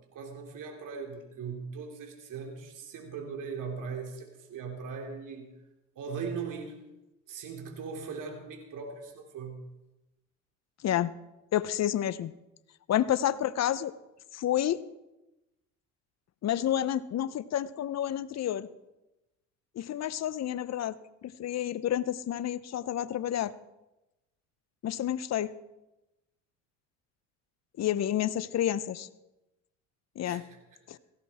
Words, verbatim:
Quase não fui à praia, porque eu todos estes anos sempre adorei ir à praia, sempre fui à praia e odeio não ir. Sinto que estou a falhar comigo próprio se não for. Yeah, eu preciso mesmo. O ano passado, por acaso, fui, mas no ano, não fui tanto como no ano anterior. E fui mais sozinha, na verdade, porque preferia ir durante a semana e o pessoal estava a trabalhar. Mas também gostei. E havia imensas crianças. Yeah.